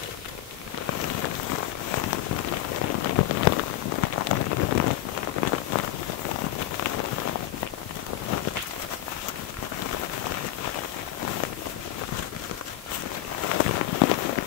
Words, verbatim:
(no speech)